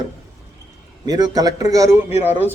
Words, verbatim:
మీరు కలెక్టర్ గారు మీరు ఆ రోజు